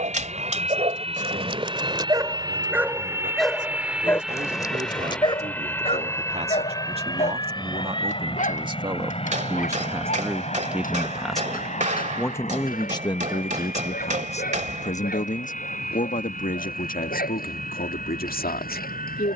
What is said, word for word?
Things have to be cleaned and and washed. There is always a graveyard of duty at the door of the passage, which he locked and will not open till his fellow, who wished to pass through, gave him the password. One can only reach them through the gates of the palace, the prison buildings, or by the bridge of which I have spoken, called the Bridge of Sighs.